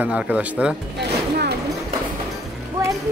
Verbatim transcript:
arkadaşlara.